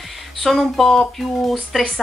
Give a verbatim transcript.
sono un po' più stressate